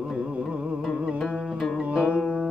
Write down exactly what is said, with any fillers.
Oh